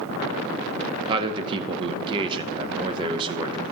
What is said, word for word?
Either the people who engage in them or those who are